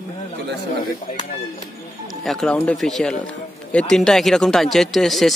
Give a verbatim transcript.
এক রাউন্ডে পিছিয়ে গেল। এই তিনটা একই রকম টানছে, শেষ